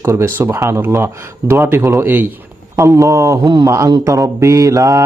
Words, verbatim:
করবে। সুবহানাল্লাহ। দোয়াটি হলো এই, আল্লাহুম্মা আনতা রাব্বি লা